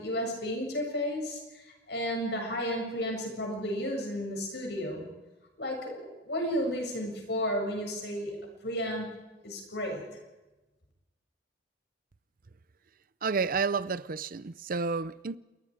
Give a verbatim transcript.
U S B interface and the high-end preamps you probably use in the studio. Like, what do you listen for when you say a preamp is great? Okay, I love that question. So, in